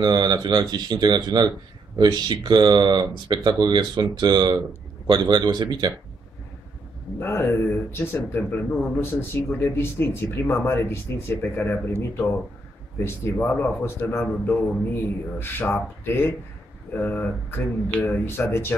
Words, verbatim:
național, ci și internațional, și că spectacolele sunt cu adevărat deosebite? Da, ce se întâmplă? Nu, nu sunt singuri de distinții. Prima mare distinție pe care a primit-o festivalul a fost în anul două mii șapte, când i s-a decernat